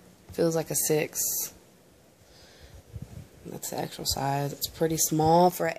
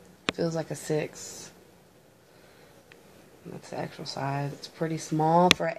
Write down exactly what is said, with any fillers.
Feels like a six. That's the actual size. It's pretty small for